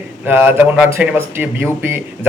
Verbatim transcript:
যেমন Rajshahi university, BUP,